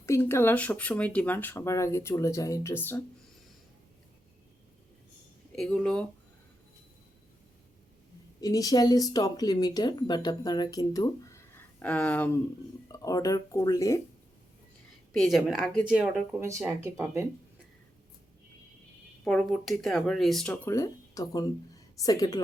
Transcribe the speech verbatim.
Pink colour সবসময় demand, সবার আগে চলে যায় এই ড্রেসটা। এগুলো ইনিশিয়ালি স্টক লিমিটেড, বাট আপনারা কিন্তু অর্ডার করলে পেয়ে যাবেন। আগে যে অর্ডার করবেন সে আগে পাবেন, পরবর্তীতে আবার রিস্টক হলে তখন সেকেন্ড